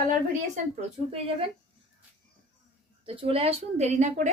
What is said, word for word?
Colour variation প্রচুর পেয়ে যাবেন। তো চলে আসুন দেরি না করে।